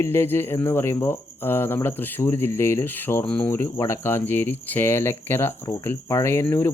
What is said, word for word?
village എന്ന് പറയുമ്പോൾ നമ്മുടെ തൃശ്ശൂർ ജില്ലയിൽ ഷൊർണൂർ, വടക്കാഞ്ചേരി, ചേലക്കര റൂട്ടിൽ പഴയന്നൂർ